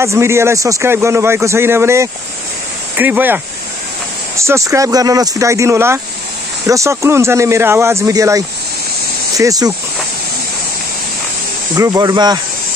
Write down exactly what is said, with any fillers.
आज मिडियालाई सब्स्क्राइब गर्नु भएको छैन भने कृपया सब्स्क्राइब गर्न नछुटाइदिनु होला र सक्नुहुन्छ नि मेरो आवाज मिडियालाई फेसबुक ग्रुपहरुमा